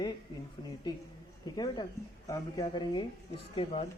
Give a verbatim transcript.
Infinity. ठीक है बेटा, अब क्या करेंगे इसके बाद